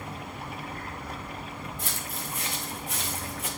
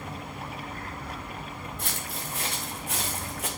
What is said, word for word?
(no speech)